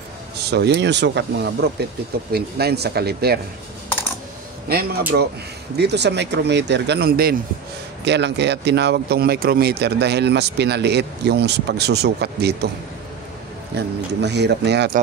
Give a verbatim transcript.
So yun yung sukat mga bro, fifty-two point nine sa caliper. Ngayon mga bro, dito sa micrometer ganun din. Kaya lang kaya tinawag tong micrometer dahil mas pinaliit yung pagsusukat dito. Yan, medyo mahirap na yata